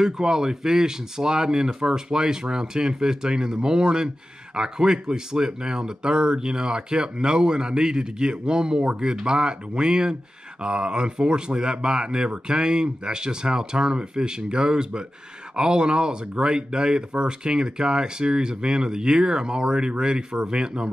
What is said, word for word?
Two quality fish and sliding into first place around ten fifteen in the morning. I quickly slipped down to third. You know, I kept knowing I needed to get one more good bite to win. Uh, unfortunately, that bite never came. That's just how tournament fishing goes. But all in all, it was a great day at the first King of the Kayak Series event of the year. I'm already ready for event number